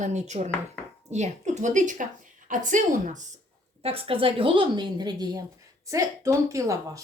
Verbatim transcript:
чорний є. Тут водичка. А це у нас, так сказати, головний інгредієнт. Це тонкий лаваш.